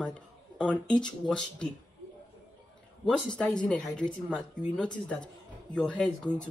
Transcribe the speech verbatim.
on each wash day. Once you start using a hydrating mask, you will notice that your hair is going to